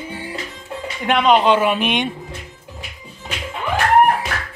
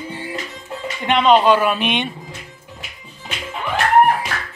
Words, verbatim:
اینم آقا رامین.